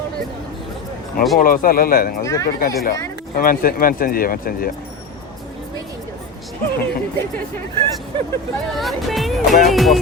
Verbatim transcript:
നിങ്ങൾ ഫോളോവേഴ്സ് അല്ലല്ലേ, നിങ്ങൾ ചെക്ക് എടുക്കാൻ പറ്റില്ല. മെൻഷൻ മെൻഷൻ ചെയ്യാം മെൻഷൻ ചെയ്യാം അപ്പോൾ